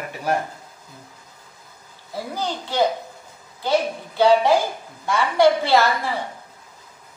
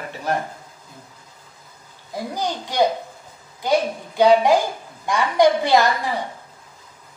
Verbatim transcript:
கரெக்ட்டுங்களா? இன்னைக்கு கடை நான் போய் ஆடினேன்.